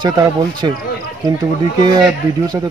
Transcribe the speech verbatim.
তারা বলছে, কিন্তু ওদিকে ভিডিওর সাথে